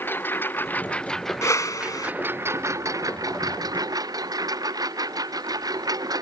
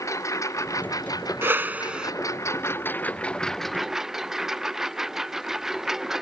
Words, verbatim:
(no speech)